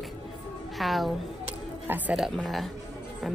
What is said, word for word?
how I set up my